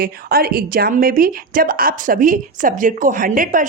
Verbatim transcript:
और एग्ज़ाम में भी जब आप सभी सब्जेक्ट को हंड्रेड परसेंट